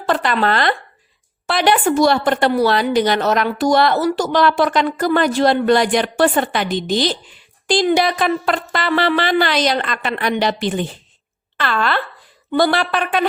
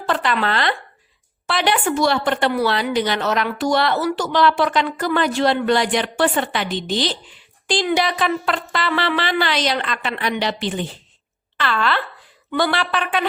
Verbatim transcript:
Pertama, pada sebuah pertemuan dengan orang tua untuk melaporkan kemajuan belajar peserta didik, tindakan pertama mana yang akan Anda pilih? A. Memaparkan